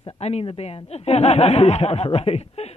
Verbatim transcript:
I mean the band. Yeah, right.